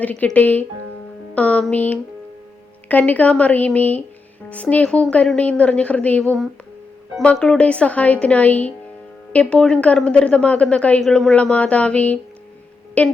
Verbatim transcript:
ിക്കട്ടെ. ആമീൻ. കന്യകാമറിയമേ, സ്നേഹവും കരുണയും നിറഞ്ഞ ഹൃദയവും മക്കളുടെ സഹായത്തിനായി എപ്പോഴും കർമ്മനിരതമാകുന്ന കൈകളുമുള്ള മാതാവേ,